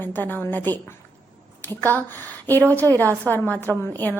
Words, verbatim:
ఎంతనా ఉన్నది. ఇక ఈరోజు ఈ రాశి వారు మాత్రం